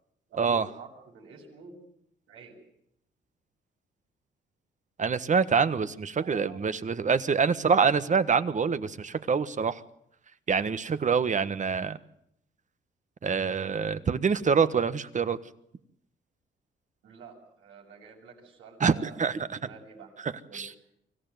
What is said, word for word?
اه، من اسمه عين. انا سمعت عنه بس مش فاكر، مش بس انا الصراحه انا سمعت عنه بقول لك، بس مش فاكره قوي الصراحه. يعني مش فاكره قوي يعني انا. آه... طب اديني اختيارات ولا مفيش اختيارات؟ لا، انا جايب لك السؤال ده من دماغي بحت.